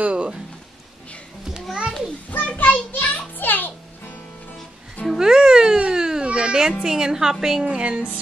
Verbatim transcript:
Ooh. Mommy, look, I'm dancing. Woo! Go dancing and hopping and